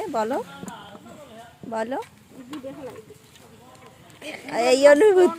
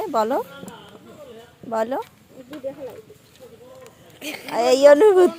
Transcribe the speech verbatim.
বলো বলো এই অনুভূতি।